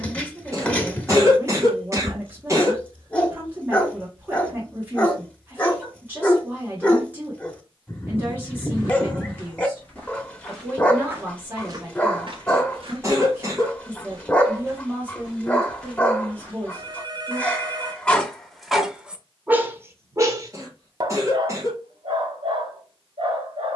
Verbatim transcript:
what unexplained, prompted Matt with a point-blank refusal. I found out just why I didn't do it. And Darcy seemed a bit confused. But Boyd had not lost sight of my comment. He said, "You have a monster in your his voice."